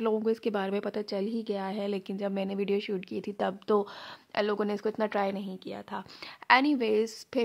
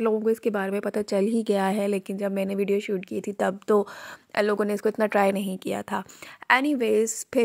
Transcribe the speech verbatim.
लोगों को इसके बारे में पता चल ही गया है, लेकिन जब मैंने वीडियो शूट की थी तब तो लोगों ने इसको इतना ट्राई नहीं किया था। एनीवेज फिर